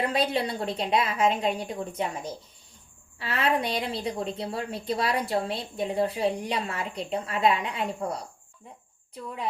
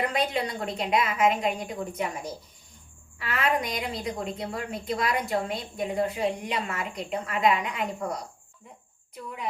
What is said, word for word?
വെറും വയറ്റിലൊന്നും കുടിക്കണ്ട, ആഹാരം കഴിഞ്ഞിട്ട് കുടിച്ചാൽ മതി. ആറ് നേരം ഇത് കുടിക്കുമ്പോൾ മിക്കവാറും ചുമയും ജലദോഷവും എല്ലാം മാറിക്കിട്ടും. അതാണ് അനുഭവം. ചൂട്